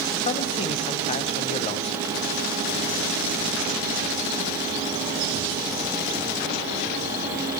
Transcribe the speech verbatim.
Funny thing is sometimes when you're lonesome,